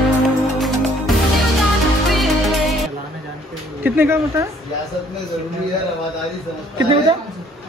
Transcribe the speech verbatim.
कितने का होता है? सियासत में जरूरी है रवादारी समझता है। कितने का?